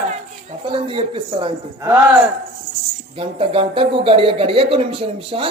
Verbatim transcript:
కథలు ఎందుకు చెప్పిస్తారంటే గంట గంటకు గడియ గడియకు నిమిష నిమిషాలు